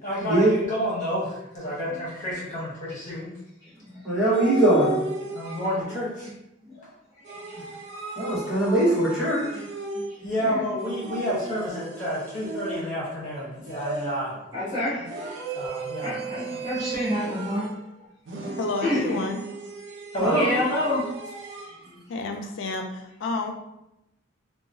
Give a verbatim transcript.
I'm gonna get going though, because I got a confrontation coming pretty soon. Where are you going? I'm going to church. Well, it's kind of late for church. Yeah, well, we, we have service at uh, two thirty in the afternoon. And, uh, I'm sorry? Uh, yeah. I've never seen that before. Hello, everyone. Hello. Hello. Hey, I'm Sam. Oh,